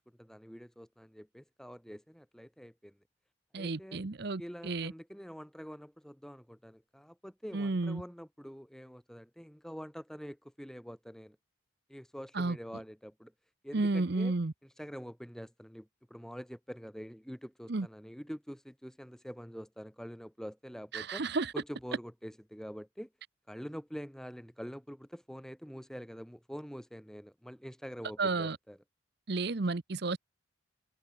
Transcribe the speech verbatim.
చూసుకుంటా దాని వీడియో చూస్తున్నా అని జెప్పేసి కవర్ జేశాను. అట్లయితే అయిపోయింది. అయితే అయిపోయింది. ఇలా ఓకే. అందుకే నేను ఒంటరిగా ఉన్నప్పుడు చూద్దాం అనుకుంటాను. కాపోతే హ్మ్. ఒంటరిగా ఉన్నప్పుడు ఏమవుతదంటే ఇంకా ఒంటరితనం ఎక్కువ ఫీల్ అయిపోతా నేను. ఈ సోషల్ మీడియా ఓకే. వాడేటప్పుడు. హ్మ్. ఎందుకంటే హ్మ్. ఇన్‌స్టాగ్రామ్ ఓపెన్ చేస్తానండి. ఇప్పుడు మామూలుగా చెప్పాను కదా! యూట్యూబ్ హ్మ్. చూస్తానని. యూట్యూబ్ చూసి చూసి ఎంతసేపని చూస్తాను. కళ్ళు నొప్పులొస్తాయి. లేపోతే కొంచెం బోర్ కొట్టేసిద్ది కాబట్టి కళ్ళు నొప్పులేం కాదులెండి. కళ్ళు నొప్పులు పుడితే ఫోన్ అయితే మూసేయాలి కదా! ము ఫోన్ మూసేయను నేను. మళ్ళీ ఇన్‌స్టాగ్రామ్ ఓపెన్ ఆ! చేస్తాను. లేదు మనకి సోషల్